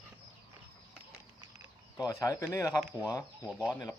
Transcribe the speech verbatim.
ก็ใช้เป็นนี่แหละครับหัวหัวบอสเนี่ยแหละ